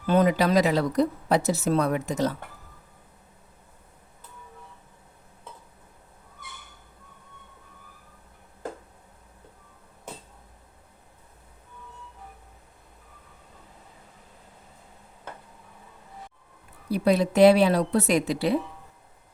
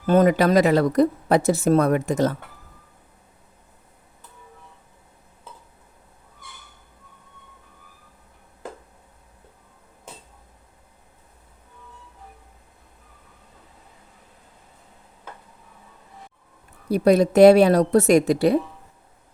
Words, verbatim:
மூணு டம்ளர் அளவுக்கு பச்சரிசி மாவு எடுத்துக்கலாம். இப்போ இதில் தேவையான உப்பு சேர்த்துட்டு